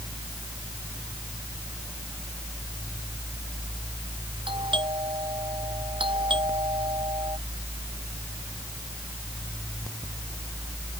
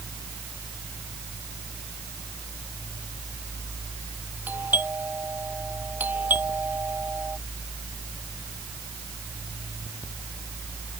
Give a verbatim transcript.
(no speech)